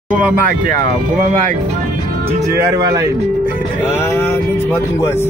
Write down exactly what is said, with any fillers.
Kuma macchia, kuma macchia. D J Arwala ini. Ah, nunzi matungwazi.